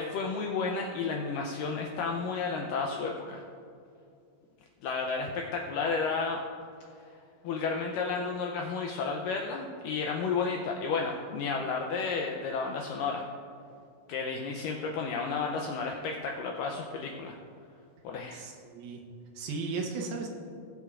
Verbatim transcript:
fue muy buena y la animación estaba muy adelantada a su época. La verdad era espectacular, era vulgarmente hablando un orgasmo visual al verla y era muy bonita. Y bueno, ni hablar de, de la banda sonora, que Disney siempre ponía una banda sonora espectacular para sus películas. Por eso. Sí, sí, es que sabes,